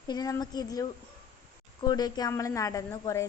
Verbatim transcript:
ഇനി നമുക്ക് ഇതിൽ കൂടെയൊക്കെ നമ്മൾ നടന്ന് കുറേ